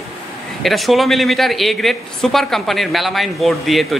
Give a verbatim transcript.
এটা ষোলো millimetre A grade super কোম্পানির মেলামাইন বোর্ড দিয়ে তৈরি।